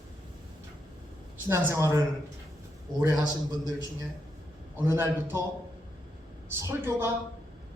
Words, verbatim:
신앙생활을 오래 하신 분들 중에 어느 날부터 설교가